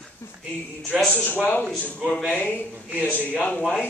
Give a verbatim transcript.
He, he dresses well. He's a gourmet. He has a young wife.